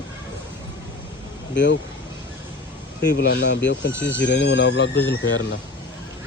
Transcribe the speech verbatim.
बेयाव फैब्लाना बेयाव खनसे जिरायनो मोनाब्ला गोजोनखाया आरोना।